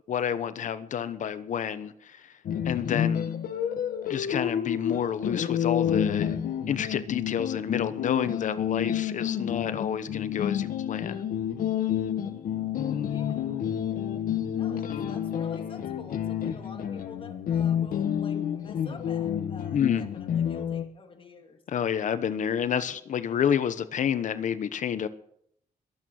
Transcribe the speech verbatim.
what I want to have done by when, and then just kind of be more loose with all the intricate details in the middle, knowing that life is not always going to go as you plan. Okay, that's really sensible and something a lot of people that, uh, will, like, mess up at, uh, I'm Mm. definitely guilty over the years. Oh yeah, I've been there, and that's like really was the pain that made me change.